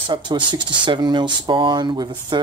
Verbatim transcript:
Up to a sixty-seven mil spine with a thirty